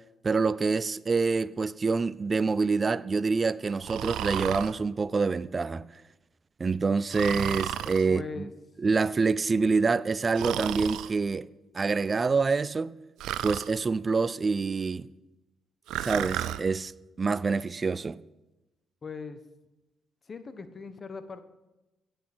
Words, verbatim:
pero lo que es eh, cuestión de movilidad, yo diría que nosotros le llevamos un poco de ventaja. Entonces, eh, Pues la flexibilidad es algo también que agregado a eso, pues es un plus y, ¿sabes? Es más beneficioso. Pues siento que estoy en cierta parte